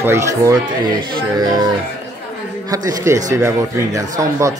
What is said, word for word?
is volt, és uh, hát és készülve volt minden szombat.